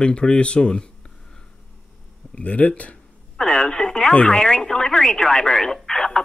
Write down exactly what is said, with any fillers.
pretty soon. Did it? Is now hiring delivery drivers.